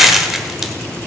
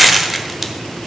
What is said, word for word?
(no speech)